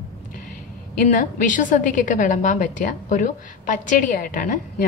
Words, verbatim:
ഇന്ന് വിഷുസദ്യക്കൊക്കെ വിളമ്പാൻ പറ്റിയ ഒരു പച്ചടിയായിട്ടാണ് ഞാൻ